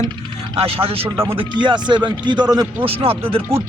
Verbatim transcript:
আর সাজেশনটার মধ্যে কী আছে এবং কী ধরনের প্রশ্ন আপনাদের করতে